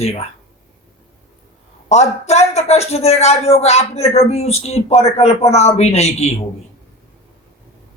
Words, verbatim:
देगा, अत्यंत कष्ट देगा जो आपने कभी उसकी परिकल्पना भी नहीं की होगी।